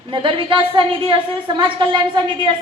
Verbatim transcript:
नगर विकासचा निधी असेल, समाज कल्याणचा निधी असेल,